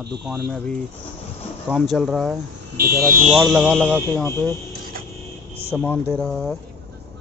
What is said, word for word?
दुकान में अभी काम चल रहा है, बेचारा जुगाड़ लगा लगा के यहाँ पे सामान दे रहा है।